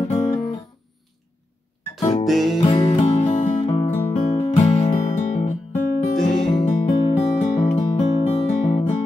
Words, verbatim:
today.